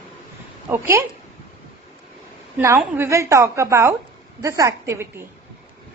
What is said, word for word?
Okay. Now we will talk about this activity.